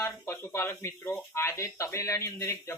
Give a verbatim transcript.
પશુપાલક મિત્રો, આજે તબેલાની અંદર એક